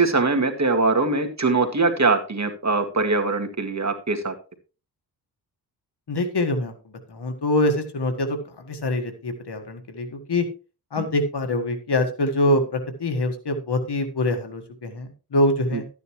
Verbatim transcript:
इस समय में त्योहारों में चुनौतियाँ क्या आती हैं अ, पर्यावरण के लिए आपके हिसाब से? देखिए, अगर मैं आपको बताऊँ तो ऐसे चुनौतियाँ तो काफ़ी सारी रहती है पर्यावरण के लिए क्योंकि आप देख पा रहे होंगे कि आजकल जो प्रकृति है उसके बहुत ही बुरे हाल हो चुके हैं। लोग जो है जी।